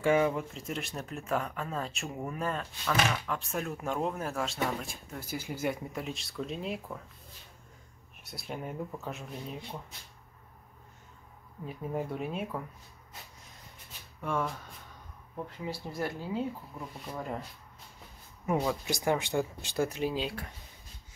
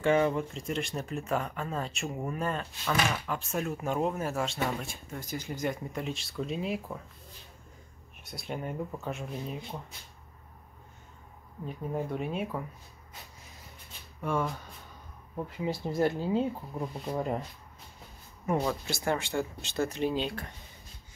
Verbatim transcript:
Такая вот притирочная плита, она чугунная, она абсолютно ровная должна быть. То есть, если взять металлическую линейку, сейчас, если я найду, покажу линейку. Нет, не найду линейку. А, в общем, если взять линейку, грубо говоря, ну вот, представим, что это, что это линейка.